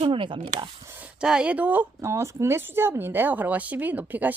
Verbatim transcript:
천 원에 갑니다. 자, 얘도 어, 국내 수제화분인데요. 가로가 십이, 높이가